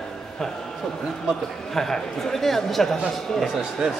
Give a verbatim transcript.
そうだね、待ってる。はいはい。それでに社出させて出させて